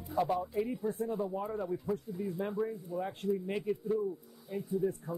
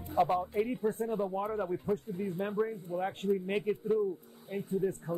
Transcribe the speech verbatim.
About eighty percent of the water that we push through these membranes will actually make it through into this